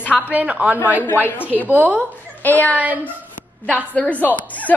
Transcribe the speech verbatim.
happen on my white table, and that's the result. So